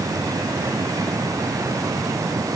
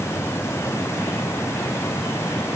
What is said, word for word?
(no speech)